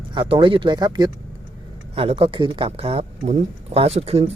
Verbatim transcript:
อ่าตรงแล้วหยุดเลยครับหยุดอ่าแล้วก็คืนกลับครับหมุนขวาสุดคืน